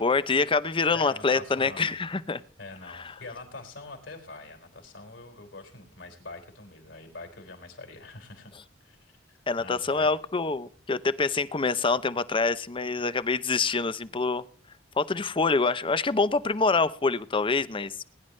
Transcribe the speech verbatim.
esporte e acaba virando um É, atleta, natação né? não. É, não. Porque a natação até vai. A natação eu, eu gosto muito, mas bike eu tenho medo. Aí bike eu jamais faria. É, Mas natação é bike. algo que eu, que eu até pensei em começar um tempo atrás, assim, mas acabei desistindo, assim, por falta de fôlego, eu acho. Eu acho que é bom pra aprimorar o fôlego, talvez, mas.